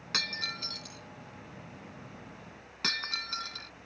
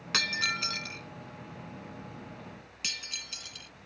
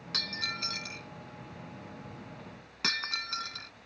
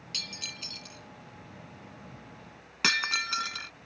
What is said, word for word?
(no speech)